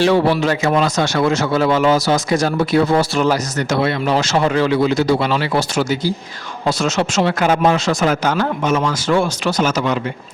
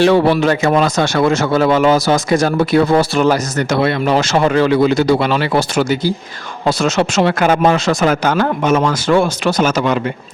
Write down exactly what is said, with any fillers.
Hello বন্ধুরা, কেমন আছো? আশা করি সকলে ভালো আছো। আজকে জানবো কীভাবে অস্ত্র লাইসেন্স নিতে হয়। আমরা শহরে অলিগলিতে দোকান অনেক অস্ত্র দেখি। অস্ত্র সবসময় খারাপ মানুষরা চালায় তা না, ভালো মানুষরাও অস্ত্র চালাতে পারবে।